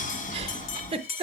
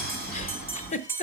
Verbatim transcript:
(no speech)